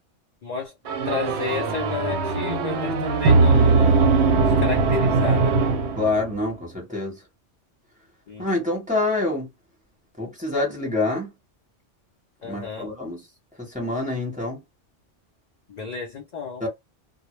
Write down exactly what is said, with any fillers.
Mostra, trazer essa alternativa, mas também não, não descaracterizar, né? Claro, não, com certeza. Ah, Uhum. então tá, eu vou precisar desligar, mas Aham. falamos essa semana aí, então. Beleza, então.